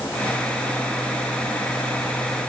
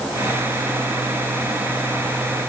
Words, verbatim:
(no speech)